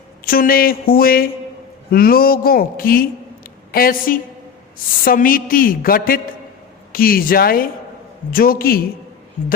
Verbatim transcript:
चुने हुए लोगों की ऐसी समिति गठित की जाए जो कि